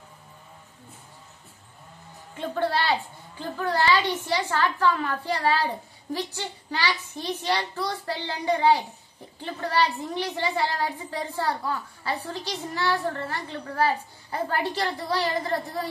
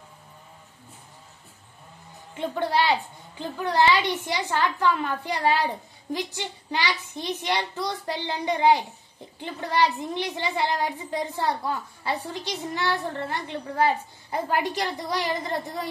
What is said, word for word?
Clipped words. Clipped word is a short form of a word which makes easier to spell and write. Clipped words. English la sala words பெருசா இருக்கும். அது சுருக்கி சின்னதா சொல்றது தான் clipped words. அது படிக்கிறதுக்கும் எழுதுறதுக்கும்